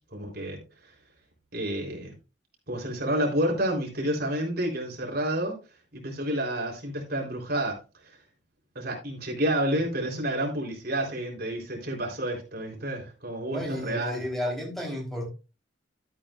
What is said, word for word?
Como que, eh, como se le cerró la puerta misteriosamente y quedó encerrado y pensó que la cinta estaba embrujada. O sea, inchequeable, pero es una gran publicidad si alguien te dice, che, pasó esto, ¿viste? Como, uh, No, esto es y, y real. de alguien tan importante.